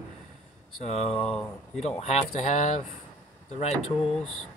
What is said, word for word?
So you don't have to have the right tools.